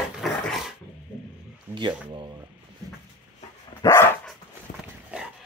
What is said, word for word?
Get it, Lord.